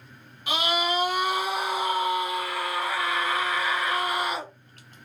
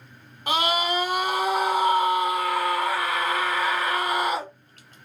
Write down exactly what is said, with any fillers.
(no speech)